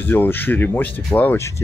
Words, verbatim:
Сделаю шире мостик, лавочки.